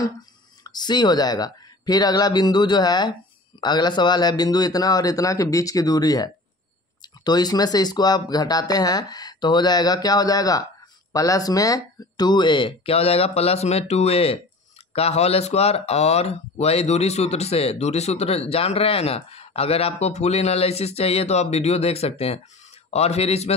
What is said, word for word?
सी हो जाएगा। फिर अगला बिंदु जो है, अगला सवाल है बिंदु इतना और इतना के बीच की दूरी है, तो इसमें से इसको आप घटाते हैं तो हो जाएगा, क्या हो जाएगा, प्लस में टू ए, क्या हो जाएगा, प्लस में टू ए का होल स्क्वायर, और वही दूरी सूत्र से, दूरी सूत्र जान रहे हैं ना, अगर आपको फुल एनालिसिस चाहिए तो आप वीडियो देख सकते हैं। और फिर इसमें